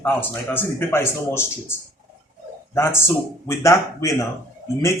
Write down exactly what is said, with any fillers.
out. Now you can see the paper is no more straight. That's so with that way now, you make